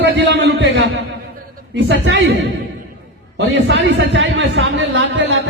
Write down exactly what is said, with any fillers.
जिला में लुटेगा, ये सच्चाई है। और ये सारी सच्चाई मैं सामने लाते लाते